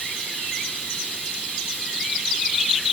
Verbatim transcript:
(no speech)